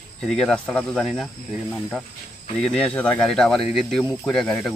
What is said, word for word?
এদিকে রাস্তাটা তো জানি না, এদিকে নামটা এদিকে নিয়ে এসে তার গাড়িটা আবার এদিকের দিকে মুখ করে গাড়িটা